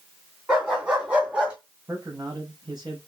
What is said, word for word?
Parker nodded his head